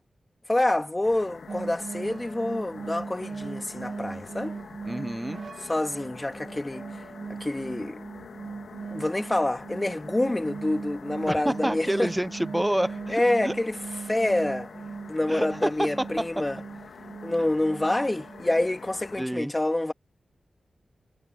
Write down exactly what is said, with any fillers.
Falei, ah, vou acordar cedo e vou dar uma corridinha assim na praia, sabe? Uhum. Sozinho, já que aquele. aquele. Vou nem falar, energúmeno do, do namorado da minha. Aquele gente boa. É, aquele fera do namorado da minha prima não, não vai, e aí, consequentemente, Sim. ela não vai.